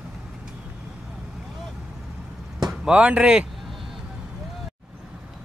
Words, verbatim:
Boundary.